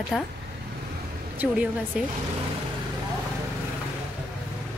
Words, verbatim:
था चूड़ियों का सेट।